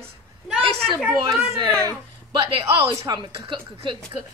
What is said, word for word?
No, it's your boy Zay, but they always call me